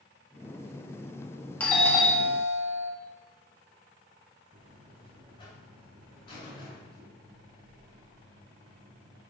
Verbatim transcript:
(no speech)